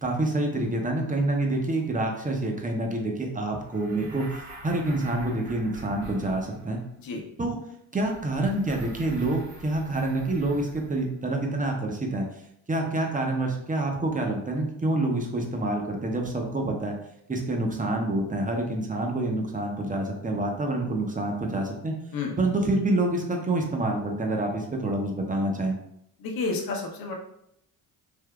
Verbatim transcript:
काफ़ी सही तरीके था ना, कहीं न कहीं देखिए एक राक्षस है, कहीं न कहीं देखिए आपको, मेरे को, हर एक इंसान को देखिए नुकसान पहुँचा सकता है। जी। तो क्या कारण क्या देखिए लोग क्या कारण है कि लोग इसके तरी तरफ इतना आकर्षित हैं? क्या क्या कारणवश क्या आपको क्या लगता है ना कि क्यों लोग इसको इस्तेमाल करते हैं? जब सबको पता है कि इसके नुकसान बहुत हैं, हर एक इंसान को ये नुकसान पहुँचा सकते हैं, वातावरण को नुकसान पहुँचा सकते हैं, हुँ। परंतु फिर भी लोग इसका क्यों इस्तेमाल करते हैं? अगर आप इस पे थोड़ा कुछ बताना चाहें? देखिए, इसका सबसे बड़ा